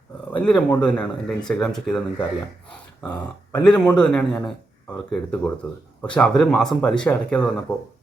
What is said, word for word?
വലിയൊരു എമൗണ്ട് തന്നെയാണ്. എൻ്റെ ഇൻസ്റ്റാഗ്രാം ചെക്ക് ചെയ്താൽ നിങ്ങൾക്ക് അറിയാം, വലിയൊരു എമൗണ്ട് തന്നെയാണ് ഞാൻ അവർക്ക് എടുത്തു കൊടുത്തത്. പക്ഷേ അവർ മാസം പലിശ അടയ്ക്കാതെ വന്നപ്പോൾ